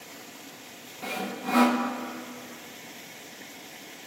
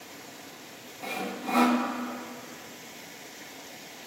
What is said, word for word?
(no speech)